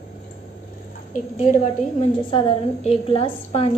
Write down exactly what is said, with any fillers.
एक दीड वाटी म्हणजे साधारण एक ग्लास पाणी